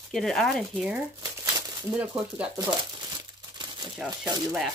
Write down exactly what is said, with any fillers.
get it out of here. And then, of course, we got the butt, which I'll show you last.